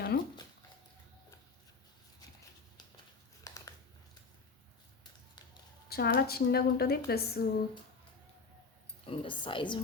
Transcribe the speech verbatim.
వేసాను. చాలా చిన్నగా ఉంటుంది, ప్లస్ సైజు